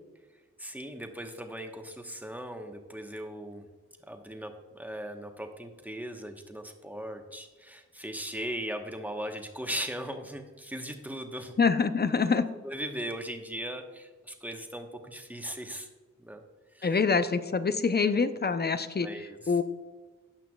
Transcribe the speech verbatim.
Sim, depois eu trabalhei em construção, depois eu abri minha, eh, minha própria empresa de transporte, fechei, abri uma loja de colchão, fiz de tudo pra sobreviver. Hoje em dia as coisas estão um pouco difíceis, né. É verdade, tem que saber se reinventar, né. Acho que o Mas